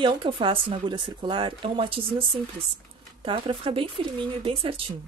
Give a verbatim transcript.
O que eu faço na agulha circular é um matezinho simples, tá? Pra ficar bem firminho e bem certinho.